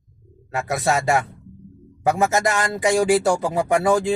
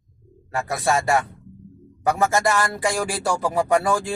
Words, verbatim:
na kalsada. Pag makadaan kayo dito, pag mapanood nyo